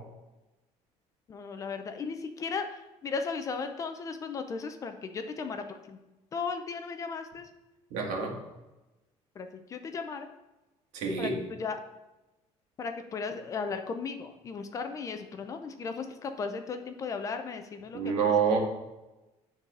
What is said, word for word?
No, no, la verdad. Y ni siquiera me hubieras avisado entonces, después no, entonces para que yo te llamara, porque todo el día no me llamaste, Ajá. para que yo te llamara, para que tú Sí. ya, para que puedas hablar conmigo y buscarme y eso, pero no, ni siquiera fuiste capaz de todo el tiempo de hablarme, decirme lo que fuiste. No.